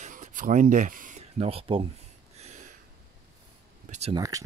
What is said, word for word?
Freunde, Nachbarn. Bis zur nächsten.